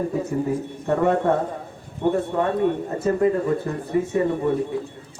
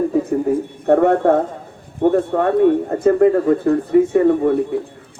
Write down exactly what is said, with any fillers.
అనిపించింది. తర్వాత ఒక స్వామి అచ్చంపేటకు వచ్చాడు శ్రీశైలం బోనికి.